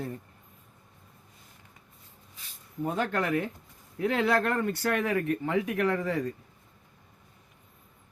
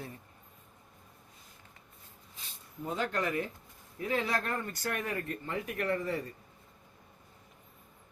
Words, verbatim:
மொத கலரு. இதில் எல்லா கலரும் மிக்ஸ் ஆகி தான் இருக்குது. மல்டி கலர் தான் இது.